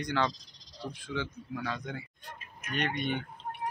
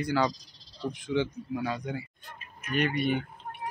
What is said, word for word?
जनाब खूबसूरत मनाजर हैं ये भी हैं।